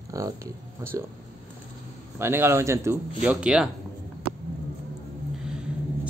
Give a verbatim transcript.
Ha, okey, masuk. Mana kalau macam tu, dia okey lah.